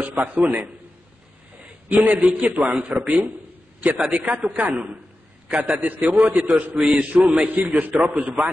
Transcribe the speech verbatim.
προσπαθούν. Είναι δικοί του άνθρωποι και τα δικά του κάνουν. Κατά της θεότητος του Ιησού με χίλιους τρόπους